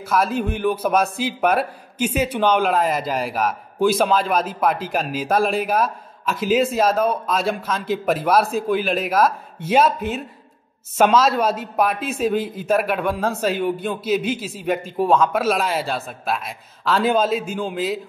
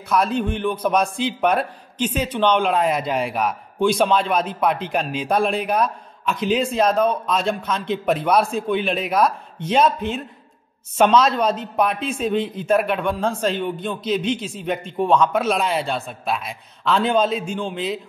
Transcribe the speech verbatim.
खाली हुई लोकसभा सीट पर किसे चुनाव लड़ाया जाएगा। कोई समाजवादी पार्टी का नेता लड़ेगा, अखिलेश यादव आजम खान के परिवार से कोई लड़ेगा, या फिर समाजवादी पार्टी से भी इतर गठबंधन सहयोगियों के भी किसी व्यक्ति को वहां पर लड़ाया जा सकता है। आने वाले दिनों में